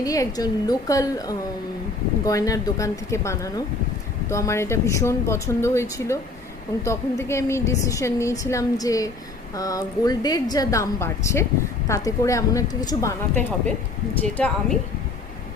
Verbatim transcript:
একজন লোকাল গয়নার দোকান থেকে বানানো। তো আমার এটা ভীষণ পছন্দ হয়েছিল এবং তখন থেকে আমি ডিসিশন নিয়েছিলাম যে গোল্ডের যা দাম বাড়ছে তাতে করে এমন একটা কিছু বানাতে হবে যেটা আমি